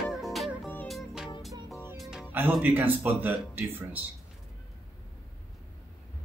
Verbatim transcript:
I hope you can spot the difference.